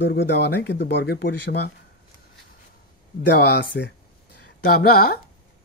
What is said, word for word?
দৈর্ঘ্য দেওয়া নাই, কিন্তু বর্গের পরিসীমা দেওয়া আছে। তা আমরা